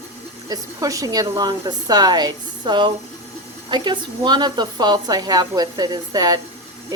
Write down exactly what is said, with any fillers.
is pushing it along the sides. So I guess one of the faults I have with it is that